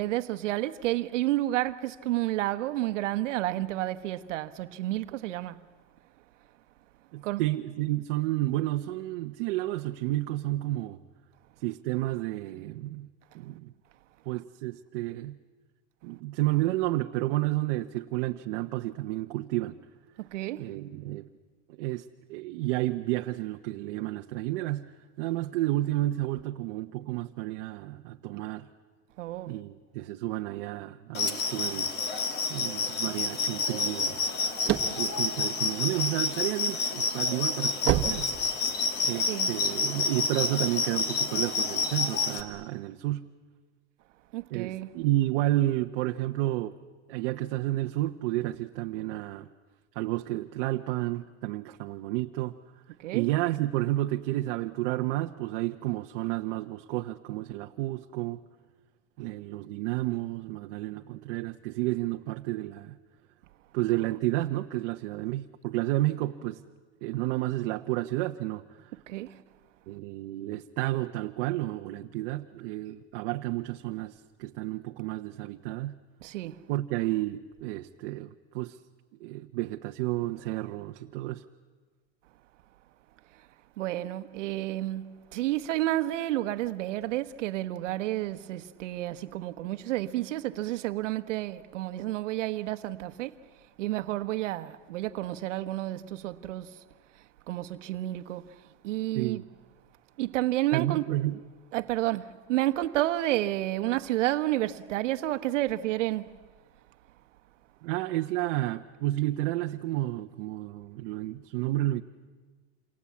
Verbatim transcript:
redes sociales, que hay, hay un lugar que es como un lago muy grande, a la gente va de fiesta, Xochimilco se llama. Con... Sí, sí, son, bueno, son, sí, el lago de Xochimilco son como sistemas de, pues, este, se me olvidó el nombre, pero bueno, es donde circulan chinampas y también cultivan. Ok. Eh, es, y hay viajes en lo que le llaman las trajineras, nada más que últimamente se ha vuelto como un poco más para ir a, a tomar. Oh. Y que se suban allá, a ver si suben eh, mariachi, un trío, con los amigos. O sea, estaría bien para igual para este, sí. Y pero eso también queda un poquito lejos del centro, está en el sur. Okay. Es, y igual, por ejemplo, allá que estás en el sur, pudieras ir también a, al bosque de Tlalpan, también que está muy bonito. Okay. Y ya, si por ejemplo te quieres aventurar más, pues hay como zonas más boscosas, como es el Ajusco, los Dinamos, Magdalena Contreras, que sigue siendo parte de la, pues de la entidad, ¿no? Que es la Ciudad de México, porque la Ciudad de México, pues, eh, no nada más es la pura ciudad, sino okay. el estado tal cual o, o la entidad eh, abarca muchas zonas que están un poco más deshabitadas, sí, porque hay, este, pues, eh, vegetación, cerros y todo eso. Bueno, eh, sí, soy más de lugares verdes que de lugares este, así como con muchos edificios, entonces seguramente, como dices, no voy a ir a Santa Fe y mejor voy a, voy a conocer alguno de estos otros, como Xochimilco. Y, sí. y también me han contado, ay, perdón, me han contado de una ciudad universitaria, ¿eso a qué se refieren? Ah, es la, pues literal, así como, como lo, su nombre lo